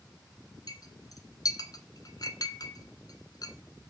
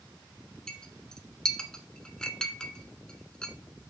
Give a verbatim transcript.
(no speech)